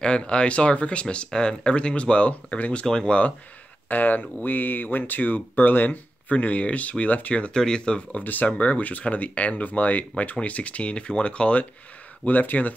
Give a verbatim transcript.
and I saw her for Christmas, and everything was well. Everything was going well, and we went to Berlin for New Year's. We left here on the thirtieth of, of December, which was kind of the end of my, my twenty sixteen, if you want to call it. We left here on the